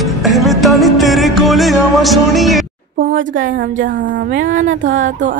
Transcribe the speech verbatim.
पहुंच गए हम जहां हमें आना था, तो